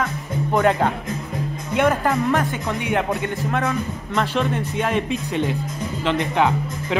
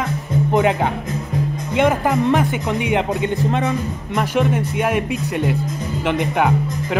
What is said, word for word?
por acá. Y ahora está más escondida porque le sumaron mayor densidad de píxeles donde está. Pero